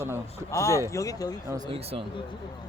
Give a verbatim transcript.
그, 아, 여기 여기. 어, 여기 있어.